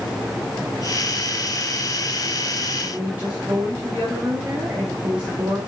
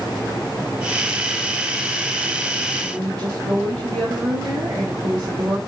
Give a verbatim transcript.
And just hold it together there and close the door.